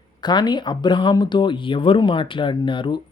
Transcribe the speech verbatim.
కానీ అబ్రహాముతో ఎవరు మాట్లాడినారు